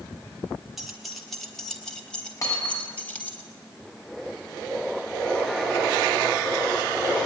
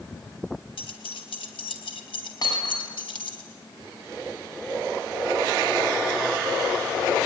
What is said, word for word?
(no speech)